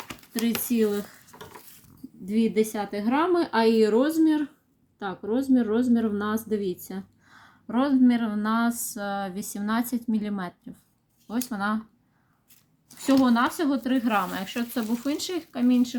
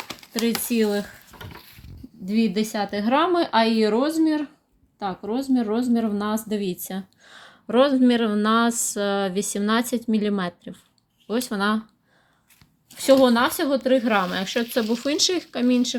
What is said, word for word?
три цілих дві десятих грами, а її розмір, так, розмір, розмір в нас, дивіться, розмір в нас вісімнадцять міліметрів. Ось вона всього-навсього три грами. Якщо це був інший камінчик,